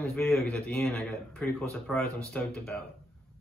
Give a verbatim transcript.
this video because at the end I got a pretty cool surprise I'm stoked about.